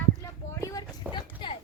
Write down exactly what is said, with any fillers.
आपल्या बॉडीवर चिटकतात.